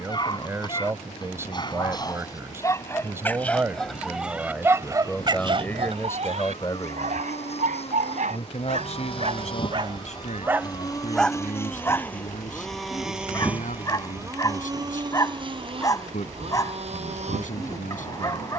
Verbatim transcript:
The open-air, self-effacing, quiet workers, whose whole heart is in the life, with profound eagerness to help everyone. We cannot see the result on the street, and the fear leaves the police and navigate their places quickly, for the present and incidental.